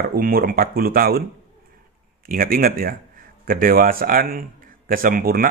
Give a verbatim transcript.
umur empat puluh tahun. Ingat-ingat ya, kedewasaan, kesempurnaan